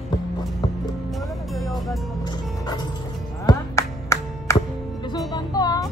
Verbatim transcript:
Wala nag-yoga naman. Ha? Lusutan to ah.